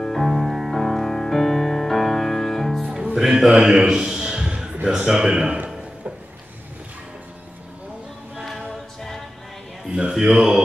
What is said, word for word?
treinta años de Askapena. Y nació